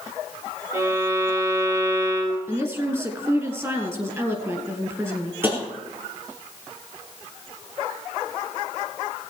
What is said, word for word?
In this room's secluded silence was eloquent of imprisonment.